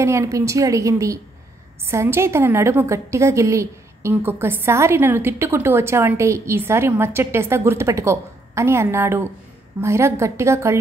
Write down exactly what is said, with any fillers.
అని అనిపించి అడిగింది. సంజయ్ తన నడుము గట్టిగా గిల్లి, ఇంకొకసారి నన్ను తిట్టుకుంటూ వచ్చావంటే ఈసారి మచ్చట్టేస్తా, గుర్తుపెట్టుకో అని అన్నాడు. మైరా గట్టిగా కళ్ళు